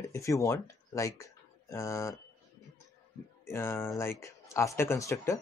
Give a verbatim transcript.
if you want, like uh, uh, like after constructor